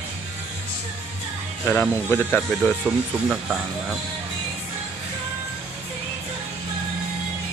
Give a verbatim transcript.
แต่ละมุมก็จะจัดไปโดยซุ้มๆต่างๆนะครับ